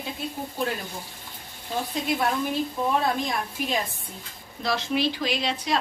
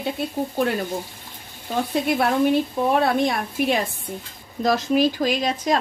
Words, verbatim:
এটাকে কুক করে নেব। দশ থেকে বারো মিনিট পর আমি ফিরে আসছি। দশ মিনিট হয়ে গেছে।